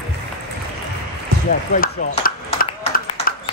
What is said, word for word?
Yeah, great shot.